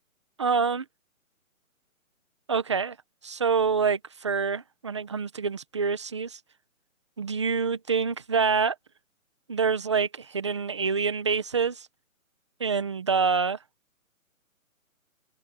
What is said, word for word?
Um, okay. So, like, for when it comes to conspiracies, do you think that there's like hidden alien bases in the